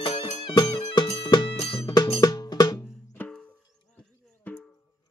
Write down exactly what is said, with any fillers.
(no speech)